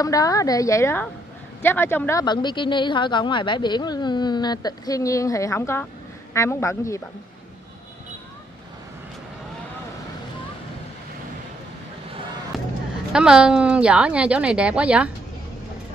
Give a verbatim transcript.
Trong đó để vậy đó, chắc ở trong đó bận bikini thôi, còn ngoài bãi biển thiên nhiên thì không có. Ai muốn bận gì bận. Cảm ơn Võ nha, chỗ này đẹp quá Võ.